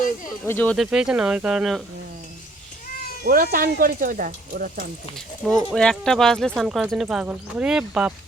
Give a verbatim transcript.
ওই যে ওদের পেয়েছে না, ওই কারণে ওরা চান করেছে। ওটা ওরা চান করে ও একটা বাজলে স্নান করার জন্য পাগল। ওরে বাপ